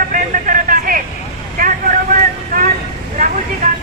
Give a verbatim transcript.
प्रयत्न करत आहेत. त्याचबरोबर काल राहुलजी गांधी